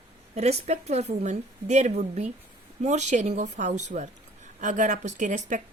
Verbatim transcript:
respect for women, there would be more sharing of housework. अगर आप उसके respect